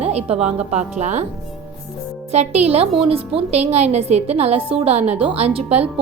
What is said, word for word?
இப்போ வாங்க பார்க்கலாம். சட்டியில் மூணு ஸ்பூன் தேங்காய் எண்ணெய் சேர்த்து நல்லா சூடானதும் அஞ்சு பல்